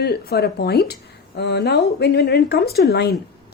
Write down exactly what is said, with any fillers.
for a point. Uh, now when, when when it comes to line,